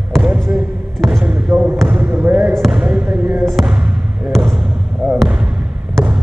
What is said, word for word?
And that's it. Continue to go with the legs. The main thing is, is um,